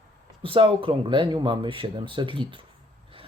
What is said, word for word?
W zaokrągleniu mamy siedemset litrów.